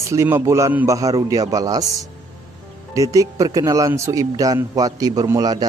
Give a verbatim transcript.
Lima bulan baharu dia balas. Detik perkenalan Suibdan Wati bermula dari